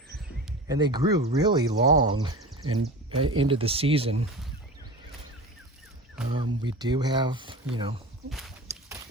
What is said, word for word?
And they grew really long and uh, into the season. Um, we do have, you know,